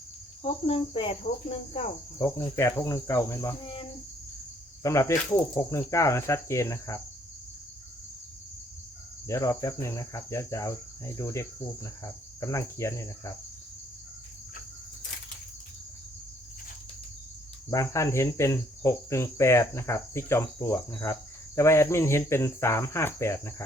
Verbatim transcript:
หกหนึ่งแปดหกหนึ่งเก้าหกหนึ่งแปดหกหนึ่งเก้าเป็นบ่สำหรับเลขทูบหกหนึ่งเก้านะชัดเจนนะครับเดี๋ยวรอแป๊บหนึ่งนะครับเดี๋ยวจะเอาให้ดูเลขทูบนะครับกำลังเขียนนี่นะครับบางท่านเห็นเป็นหกหนึ่งแปดนะครับที่จอมปลวกนะครับแต่ว่าแอดมินเห็นเป็นสามห้าแปดนะครับ